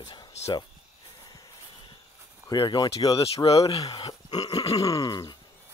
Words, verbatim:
So we are going to go this road.